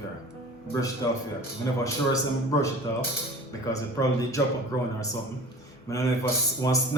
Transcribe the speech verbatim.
Brush it off here. I'm never sure some brush it off because it probably drop up ground or something. I don't know if I want